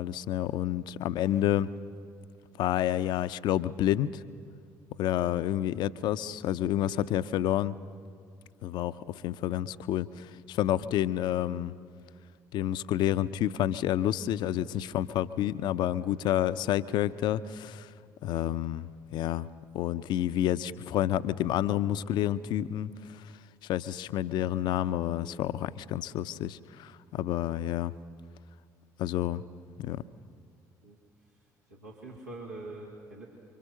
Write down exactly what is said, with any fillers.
alles, ne? Und am Ende war er ja, ich glaube, blind oder irgendwie etwas. Also irgendwas hatte er verloren. Das war auch auf jeden Fall ganz cool. Ich fand auch den, ähm, den muskulären Typ fand ich eher lustig, also jetzt nicht vom Favoriten, aber ein guter Side-Character. Ähm, ja, und wie, wie er sich befreundet hat mit dem anderen muskulären Typen. Ich weiß jetzt nicht mehr deren Namen, aber es war auch eigentlich ganz lustig. Aber ja, also, ja. Das war auf jeden Fall, äh,